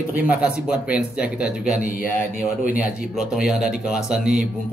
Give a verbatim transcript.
Terima kasih buat fansnya kita juga nih ya. Ini waduh ini Haji Blotong yang ada di kawasan nih bungkus